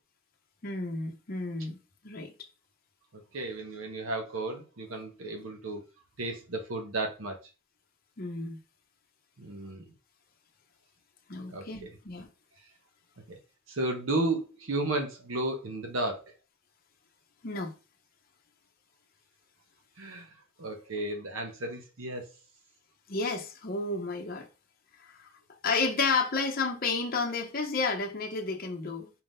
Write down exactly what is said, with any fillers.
Hmm. Hmm. Right. Okay, when when you have cold, you can't able to taste the food that much. Hmm. Mm, Okay. okay, Yeah. okay. So, do humans glow in the dark? No. Okay, the answer is yes. Yes. Oh my God. Uh, if they apply some paint on their face, yeah, definitely they can glow.